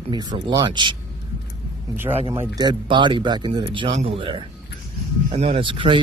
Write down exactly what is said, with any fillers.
me for lunch. I'm dragging my dead body back into the jungle there. I know that's crazy.